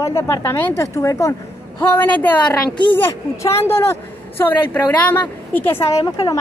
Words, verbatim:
El departamento, estuve con jóvenes de Barranquilla escuchándolos sobre el programa y que sabemos que lo más